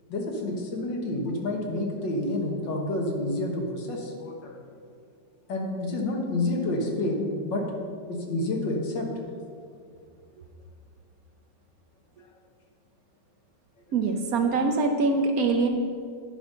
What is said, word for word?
There's a flexibility which might make the alien encounters easier to process, and which is not easier to explain, but it's easier to accept. Yes, sometimes I think alien